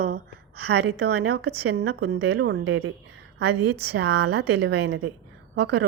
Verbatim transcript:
హరిత అనే ఒక చిన్న కుందేలు ఉండేది. అది చాలా తెలివైనది. ఒకరోజు